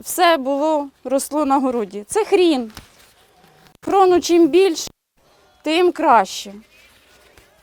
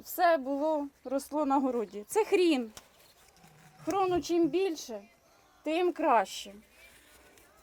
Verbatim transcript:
все було, росло на городі. Це хрін. Хрону чим більше, тим краще.